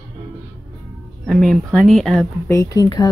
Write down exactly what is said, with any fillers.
I mean, plenty of baking cups.